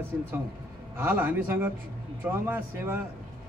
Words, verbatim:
छौँ। हाल हामीसँग ट्रमा सेवा